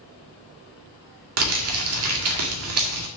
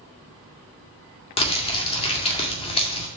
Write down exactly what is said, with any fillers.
(no speech)